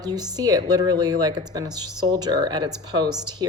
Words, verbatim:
You see it literally like it's been a soldier at its post here.